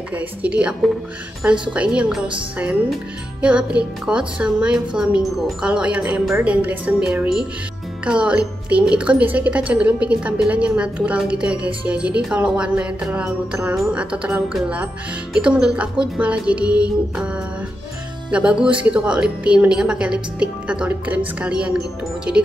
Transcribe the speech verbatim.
guys. Jadi aku paling suka ini yang rose scent, yang apricot sama yang flamingo. Kalau yang amber dan glastonbury, kalau lip tint itu kan biasanya kita cenderung pengen tampilan yang natural gitu ya guys ya. Jadi kalau warna yang terlalu terang atau terlalu gelap itu menurut aku malah jadi uh, nggak bagus gitu kalau lip tint. Mendingan pakai lipstick atau lip cream sekalian gitu. Jadi